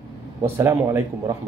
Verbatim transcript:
والسلام عليكم ورحمة الله.